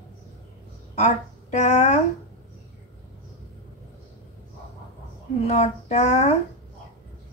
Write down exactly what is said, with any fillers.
আটটা, নটা,